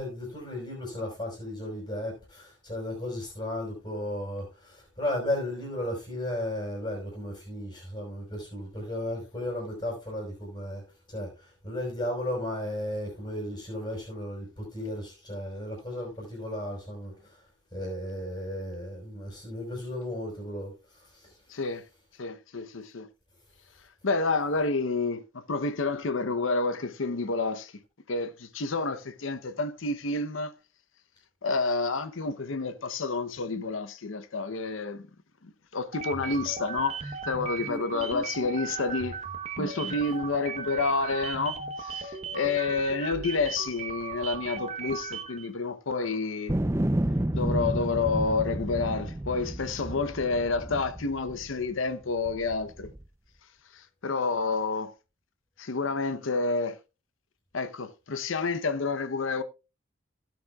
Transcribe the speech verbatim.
Addirittura nel libro c'è la faccia di Johnny Depp, c'è una cosa strana dopo... Però è bello, il libro alla fine è bello come finisce, insomma, mi è piaciuto, perché anche quella è una metafora di come, cioè, non è il diavolo, ma è come si rovesciano il potere, cioè, è una cosa particolare, insomma, è... mi è piaciuto molto, però. Sì, sì, sì, sì, sì. Beh, dai, magari approfitterò anche io per recuperare qualche film di Polanski, perché ci sono effettivamente tanti film, eh, anche comunque film del passato non solo di Polanski in realtà, che ho tipo una lista, no? Sai quando ti fai proprio la classica lista di questo film da recuperare, no? E ne ho diversi nella mia top list, quindi prima o poi dovrò, dovrò recuperarli. Poi spesso a volte in realtà è più una questione di tempo che altro. Però sicuramente, ecco, prossimamente andrò a recuperare